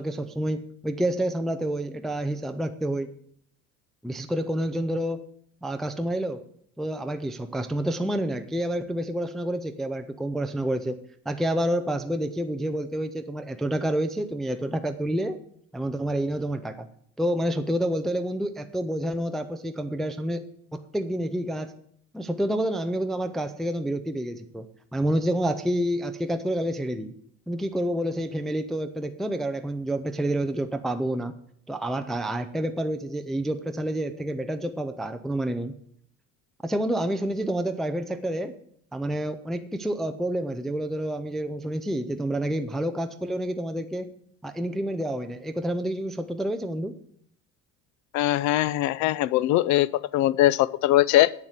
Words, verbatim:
কে সবসময় ওই কেসটাকে সামলাতে হয়, এটা হিসাব রাখতে হয়। বিশেষ করে কোনো একজন ধরো কাস্টমার এলো, তো আবার কি সব কাস্টমার তো সমান হয় না, কে আবার একটু বেশি পড়াশোনা করেছে, কে আবার একটু কম পড়াশোনা করেছে, তাকে আবার ওর পাসবই দেখিয়ে বুঝিয়ে বলতে হয়েছে তোমার এত টাকা রয়েছে, তুমি এত টাকা তুললে এবং তোমার এই নাও তোমার টাকা। তো মানে সত্যি কথা বলতে হলে বন্ধু, এত বোঝানো, তারপর সেই কম্পিউটারের সামনে প্রত্যেক দিন একই কাজ, মানে সত্যি কথা বলতে না, আমিও কিন্তু আমার কাজ থেকে একদম বিরতি পেয়ে গেছি তো। মানে মনে হচ্ছে যখন আজকে আজকে কাজ করে কালকে ছেড়ে দিই, কিন্তু কি করবো বলো, সেই ফ্যামিলি তো একটা দেখতে হবে, কারণ এখন জবটা ছেড়ে দিলে হয়তো জবটা পাবো না। তো আবার তার আরেকটা ব্যাপার রয়েছে যে এই জবটা চালে যে এর থেকে বেটার জব পাবো তার কোনো মানে নেই। আচ্ছা বন্ধু, আমি শুনেছি তোমাদের প্রাইভেট সেক্টরে মানে অনেক কিছু প্রবলেম আছে, যেগুলো ধরো আমি যেরকম শুনেছি যে তোমরা নাকি ভালো কাজ করলেও নাকি তোমাদেরকে ইনক্রিমেন্ট দেওয়া হয় না, এই কথার মধ্যে কিছু সত্যতা রয়েছে বন্ধু? আহ হ্যাঁ হ্যাঁ হ্যাঁ হ্যাঁ বন্ধু, এই কথাটার মধ্যে সত্যতা রয়েছে।